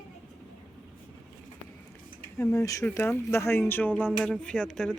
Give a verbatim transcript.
Hemen şuradan daha ince olanların fiyatları